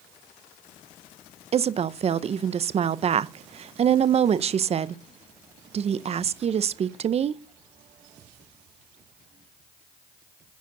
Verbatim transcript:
Isabel failed even to smile back, and in a moment she said, "Did he ask you to speak to me?"